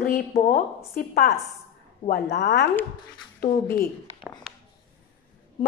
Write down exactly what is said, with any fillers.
Gripo, sipas. Walang tubig.